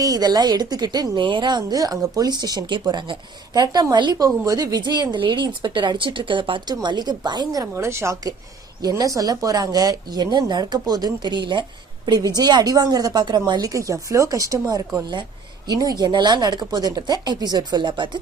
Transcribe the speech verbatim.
இதெல்லாம் எடுத்துக்கிட்டு நேரா வந்து அங்க போலீஸ் ஸ்டேஷனுக்கே போறாங்க. கரெக்டா மல்லி போகும்போது விஜய் அந்த லேடி இன்ஸ்பெக்டர் அடிச்சிட்டு இருக்கதை பார்த்துட்டு மல்லிக்கு பயங்கரமான ஷாக்கு. என்ன சொல்ல போறாங்க, என்ன நடக்க போகுதுன்னு தெரியல. இப்படி விஜய் அடி வாங்குறத பாக்குற மல்லிக்கு எவ்வளவு கஷ்டமா இருக்கும்ல. இன்னும் என்னெல்லாம் நடக்க போகுதுன்றத எபிசோட் ஃபுல்லா பார்த்து